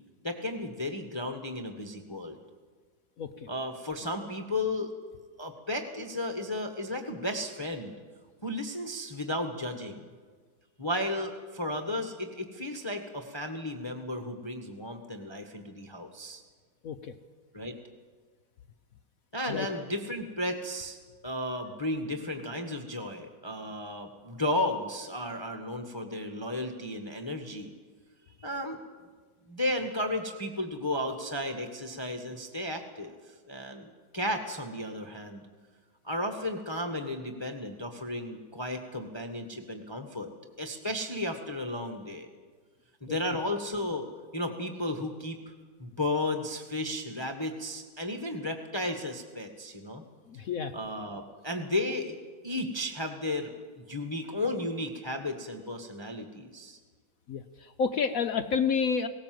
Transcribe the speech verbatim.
That can be very grounding in a busy world. Okay. Uh, for some people, a pet is a is a is like a best friend who listens without judging. While for others, it, it feels like a family member who brings warmth and life into the house, Okay. right? And, Right. and different pets uh, bring different kinds of joy. Uh, dogs are, are known for their loyalty and energy. Um, they encourage people to go outside, exercise, and stay active. And cats, on the other hand, are often calm and independent, offering quiet companionship and comfort, especially after a long day. There are Okay. also, you know, people who keep birds, fish, rabbits, and even reptiles as pets, you know. Yeah. Uh, and they each have their unique, own unique habits and personalities. Yeah. Okay. And uh, tell me.